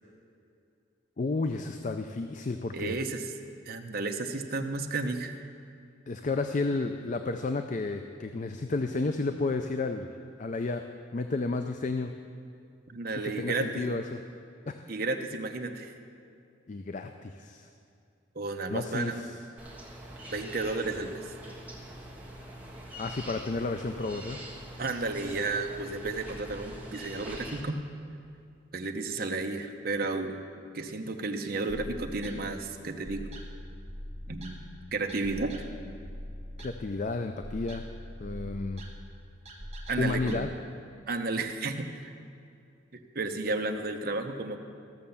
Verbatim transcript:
Uy, eso está difícil porque Esa es, ándale, esa sí está más canija. es que ahora sí el, la persona que, que necesita el diseño sí le puede decir al, a la I A, métele más diseño y que Ándale, y tenga gratis. sentido eso. Y gratis, imagínate. Y gratis. O nada No, más sí. paga veinte dólares al mes. Ah, sí, para tener la versión Pro, ¿verdad? Ándale, y ya, pues en vez de contratar a un diseñador gráfico, pues le dices a la I A. Pero aunque siento que el diseñador gráfico tiene más, ¿qué te digo? Creatividad. Creatividad, empatía, em, Ándale, como, humanidad. ándale. Pero sí, hablando del trabajo, como